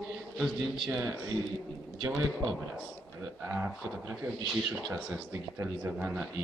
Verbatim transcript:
To zdjęcie działa jak obraz, a fotografia w dzisiejszych czasach zdigitalizowana i